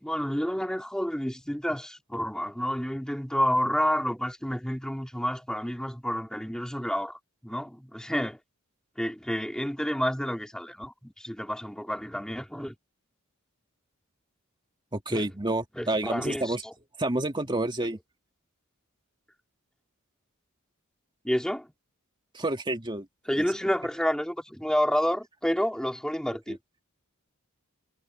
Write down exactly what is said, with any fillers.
Bueno, yo lo manejo de distintas formas, ¿no? Yo intento ahorrar, lo que pasa es que me centro mucho más, para mí es más importante el ingreso que el ahorro, ¿no? O sea, que, que entre más de lo que sale, ¿no? Si te pasa un poco a ti también. Ok, no, ah, Para digamos que mí estamos, es... estamos en controversia ahí, ¿Y eso? porque yo, O sea, yo no soy una persona, no soy un perfil muy ahorrador, pero lo suelo invertir.